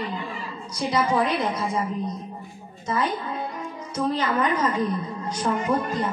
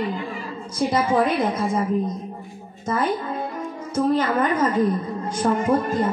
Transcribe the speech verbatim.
সেটা পরে দেখা যাবে। তাই তুমি আমার ভাগে সম্পত্তি